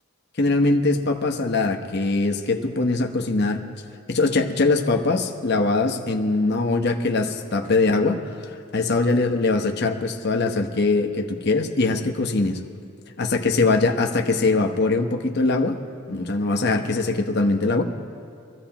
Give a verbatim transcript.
Generalmente es papa salada, que es que tú pones a cocinar, echas echa- echa las papas lavadas en una olla que las tape de agua. A esa olla le, le vas a echar pues toda la sal que, que tú quieras y dejas que cocines hasta que se vaya, hasta que se evapore un poquito el agua. O sea, no vas a dejar que se seque totalmente el agua.